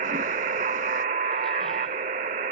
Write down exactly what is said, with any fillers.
(no speech)